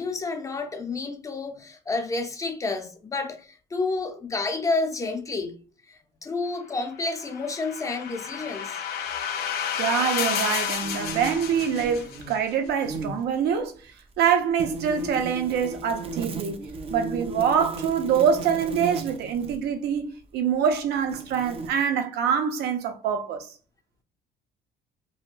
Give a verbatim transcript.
Values are not meant to uh, restrict us, but to guide us gently through complex emotions and decisions. Yeah, you're right. And uh, when we live guided by strong values, life may still challenges us deeply, but we walk through those challenges with integrity, emotional strength, and a calm sense of purpose.